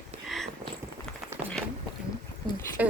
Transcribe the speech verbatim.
เออ